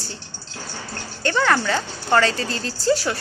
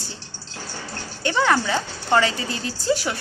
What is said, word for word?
এবার আমরা কড়াইতে দিয়ে দিচ্ছি